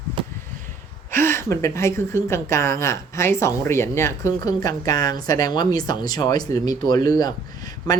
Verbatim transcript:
มันเป็นไพ่ครึ่งๆกลางๆอ่ะไพ่สองเหรียญเนี่ยครึ่งๆกลางๆแสดงว่ามีสองช้อยส์หรือมีตัวเลือกมัน